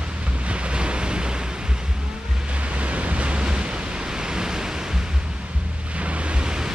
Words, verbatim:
(no speech)